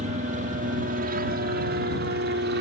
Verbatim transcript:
(no speech)